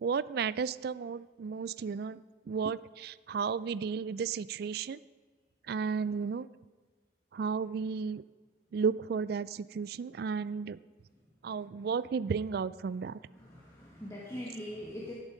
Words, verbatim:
what matters the mo- most, you know, what, how we deal with the situation, and you know how we look for that situation, and uh, what we bring out from that. Definitely, it is.